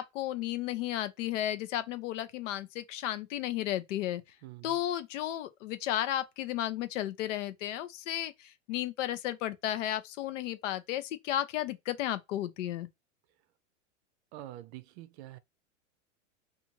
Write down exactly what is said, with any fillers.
आपको नींद नहीं आती है, जैसे आपने बोला कि मानसिक शांति नहीं रहती है, हुँ। तो जो विचार आपके दिमाग में चलते रहते हैं, उससे नींद पर असर पड़ता है, आप सो नहीं पाते, ऐसी क्या-क्या दिक्कतें आपको होती हैं? अ, देखिए क्या है